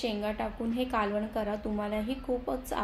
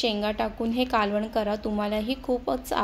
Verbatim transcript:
शेंगा टाकून हे कालवण करा, तुम्हालाही खूपच